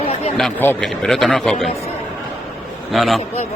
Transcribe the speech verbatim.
đang khô kì, pero esto no es khô kì. No, no.